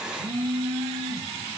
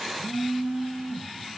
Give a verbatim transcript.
(no speech)